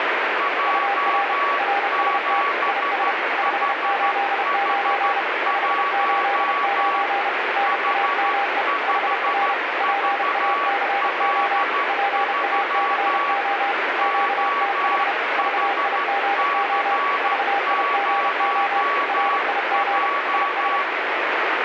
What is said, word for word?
(no speech)